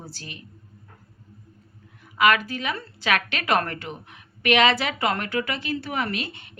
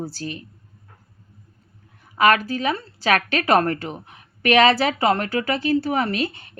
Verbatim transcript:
কুচি আর দিলাম চারটে টমেটো। পেঁয়াজ আর টমেটোটা কিন্তু আমি